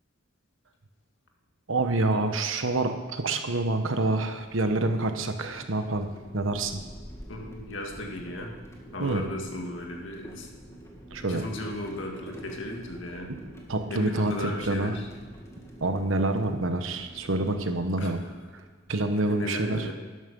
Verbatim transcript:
Abi ya şu sıralar çok sıkılıyorum Ankara'da. Bir yerlere mi kaçsak? Ne yapalım? Ne dersin? Hı hı. Yaz da geliyor. Havalar da Hmm. ısındı böyle bir. Şöyle Cıvıl cıvıl oldu ortalık. Geçeriz de yani. tatlı bir Evde tatil takılan bir planı. şeyler. Ama neler var neler. Söyle bakayım anlatalım. Planlayalım bir Neler şeyler. neler.